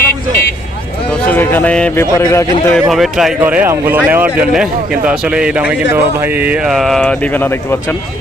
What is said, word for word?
দর্শক এখানে ব্যাপারীরা কিন্তু এভাবে ট্রাই করে আমগুলো নেওয়ার জন্য, কিন্তু আসলে এই দামে কিন্তু ভাই দিবে না, দেখতে পাচ্ছেন।